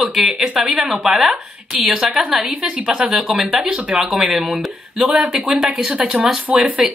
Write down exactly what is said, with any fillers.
que esta vida no para y o sacas narices y pasas de los comentarios o te va a comer el mundo. Luego darte cuenta que eso te ha hecho más fuerte